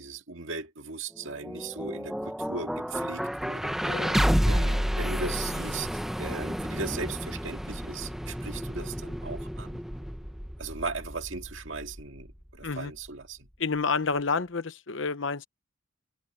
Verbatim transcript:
dieses Umweltbewusstsein nicht so in der Kultur gepflegt wurde. Wenn du das siehst, äh, wie das selbstverständlich ist, sprichst du das dann auch an? Also mal einfach was hinzuschmeißen oder Mhm. fallen zu lassen. In 'nem anderen Land würdest du äh, meinst